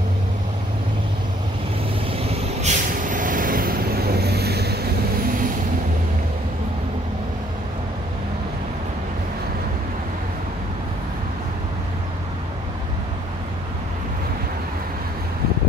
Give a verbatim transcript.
(no speech)